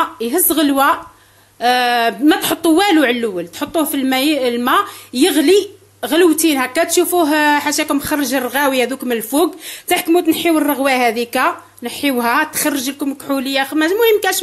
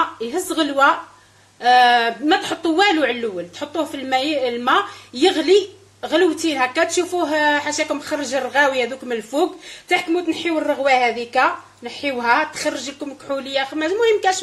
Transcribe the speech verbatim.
يهز غلوه آه ما تحطوا والو على الاول، تحطوه في الماء الماء يغلي غلوتين هكا، تشوفوه حاشاكم خرج الرغاوي هذوك من الفوق، تحكموا تنحيو الرغوه هذيك نحيوها تخرج لكم كحوليه، المهم كاش